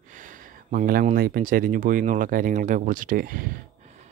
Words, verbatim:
മംഗലാംകുന്ന് അയ്യപ്പൻ ചരിഞ്ഞു പോയി എന്നുള്ള കാര്യങ്ങളെ കുറിച്ചിട്ട്